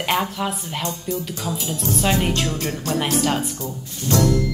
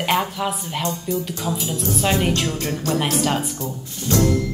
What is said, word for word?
Our classes have helped build the confidence of so many children when they start school.